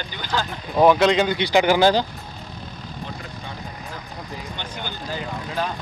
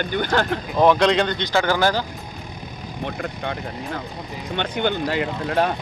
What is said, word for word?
ਉਹ ਅੰਕਲ ਕਹਿੰਦੇ ਕੀ ਸਟਾਰਟ ਕਰਨਾ ਇਹਦਾ? मोटर स्टार्ट करनी है ना, सबमर्सिबल ਹੁੰਦਾ ਜਿਹੜਾ ਥੱਲੜਾ